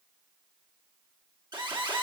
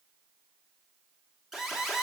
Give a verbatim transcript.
(no speech)